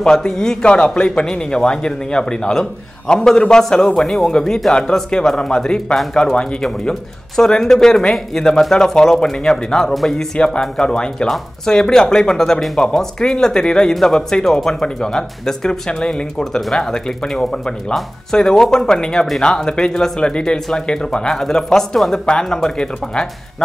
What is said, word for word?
பார்த்து இ card apply பண்ணி நீங்க வாங்கியிருந்தீங்க அப்படின்னாலும் ஐம்பது ரூபாய் செலவு பண்ணி உங்க வீட்டு அட்ரஸ்க்கே வர்ற மாதிரி பான் கார்டு வாங்கிக்க முடியும். ஸோ ரெண்டு பேருமே இந்த மெத்தடை ஃபாலோ பண்ணீங்க அப்படின்னா ரொம்ப ஈஸியா பான் கார்டு வாங்கிக்கலாம். ஸோ எப்படி அப்ளை பண்றது அப்படின்னு பார்ப்போம். ஸ்கிரீன்ல தெரியுற இந்த வெப்சைட்டை ஓப்பன் பண்ணிக்கோங்க. டிஸ்கிரிப்ஷன்லயும் லிங்க் கொடுத்துருக்கேன், அதை கிளிக் பண்ணி ஓப்பன் பண்ணிக்கலாம். ஸோ இதை ஓப்பன் பண்ணீங்க அப்படின்னா அந்த பேஜ்ல சில டீடைல்ஸ்லாம் கேட்டிருப்பாங்க. அதுல ஃபர்ஸ்ட் வந்து பான் நம்பர் கேட்டிருப்பாங்க.